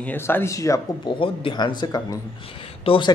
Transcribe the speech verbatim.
है, सारी चीज़ें आपको बहुत ध्यान से करनी है। तो